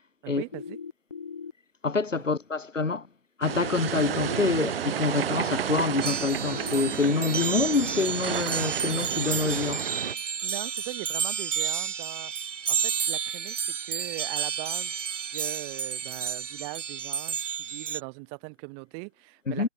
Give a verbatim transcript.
Ah Et oui, vas-y. en fait, ça pose principalement Attack on Titan. C'est ils font référence à quoi en disant Titan? C'est c'est le nom du monde ou c'est le nom, euh, c'est le nom qui donne aux géants? Non, c'est ça, il y a vraiment des géants dans. En fait, la prémisse, c'est que à la base, il y a euh, ben, un village des gens qui vivent là, dans une certaine communauté, mais la Mhm.